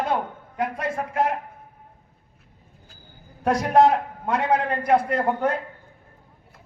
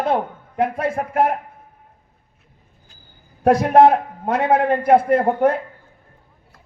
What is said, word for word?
त्यांचाही सत्कार तहसीलदार माने मॅडम यांच्या हस्ते होतोय।